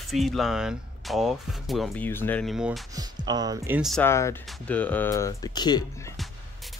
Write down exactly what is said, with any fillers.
feed line off. We won't be using that anymore. Um, inside the uh, the kit,